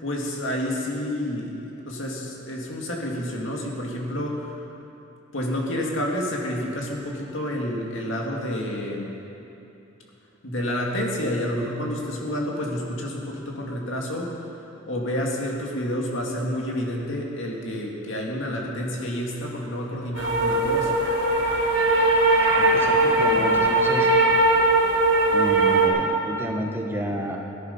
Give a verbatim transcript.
pues ahí sí, o sea, es, es un sacrificio, ¿no? Si por ejemplo, pues no quieres cables, sacrificas un poquito el, el lado de, de la latencia, y a lo mejor cuando estés jugando pues lo escuchas un poquito con retraso, o veas ciertos videos, va a ser muy evidente el que, que hay una latencia ahí extra porque no va coordinado con la voz. Últimamente ya